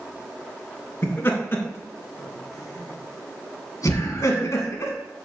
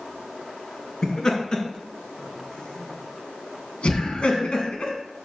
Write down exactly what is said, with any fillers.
(no speech)